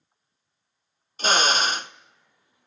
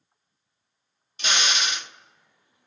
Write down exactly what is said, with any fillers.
(no speech)